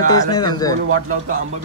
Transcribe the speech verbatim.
वाट लावतो आंबा